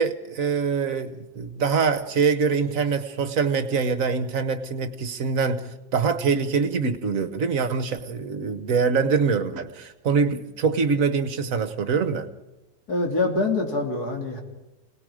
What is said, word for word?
e, daha şeye göre internet, sosyal medya ya da internetin etkisinden daha tehlikeli gibi duruyor, değil mi? Yanlış e, değerlendirmiyorum ben. Konuyu çok iyi bilmediğim için sana soruyorum da. Evet ya ben de tabii o hani